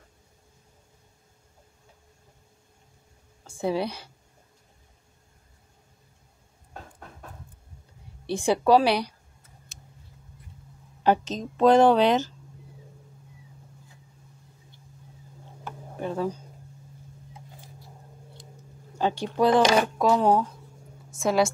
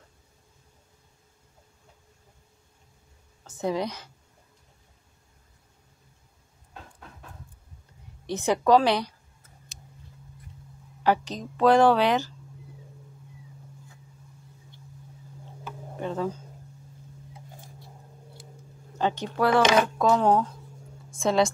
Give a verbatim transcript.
Se ve. Y se come. Aquí puedo ver. Perdón. Aquí puedo ver cómo se la está